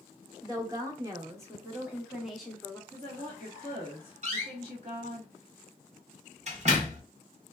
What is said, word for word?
Though God knows, with little inclination for... Because I want your clothes. The things you've got on...